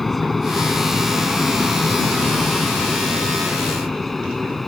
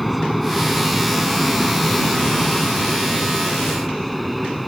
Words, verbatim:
(no speech)